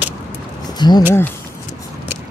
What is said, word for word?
Oh no.